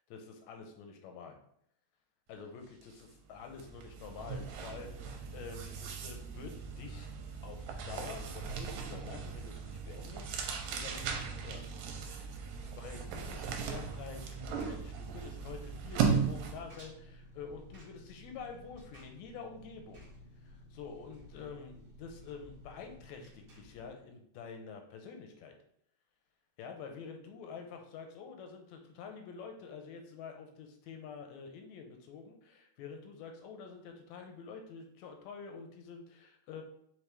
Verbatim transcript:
Das ist alles nur nicht normal. Also wirklich, das ist alles nur nicht normal, weil ähm, es äh, wird dich auf die Dauer von außen verlangen, wenn du es nicht beendest, weil du würdest heute hier irgendwo da sein äh, und du würdest dich überall wohlfühlen, in jeder Umgebung. So, und ähm, das ähm, beeinträchtigt dich ja in deiner Persönlichkeit. Ja, weil während du einfach sagst, oh, da sind total liebe Leute, also jetzt mal auf das Thema äh, Indien bezogen, während du sagst, oh, da sind ja total liebe Leute, toll und die sind äh,